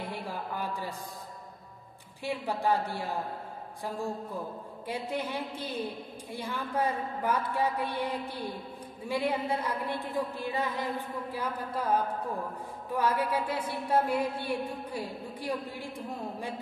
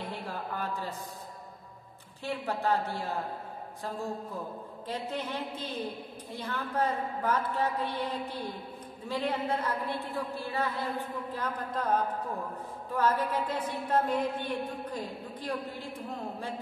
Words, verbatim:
रहेगा आदरस। फिर बता दिया संभोग को। कहते हैं कि यहाँ पर बात क्या कही है कि मेरे अंदर अग्नि की जो पीड़ा है उसको क्या पता आपको। तो आगे कहते हैं सीता मेरे लिए दुख दुखी और पीड़ित हूँ, मैं